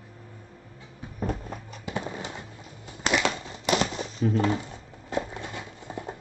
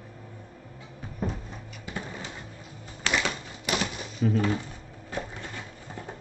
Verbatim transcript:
Mm-hmm.